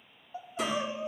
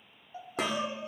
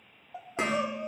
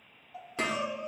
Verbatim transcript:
(no speech)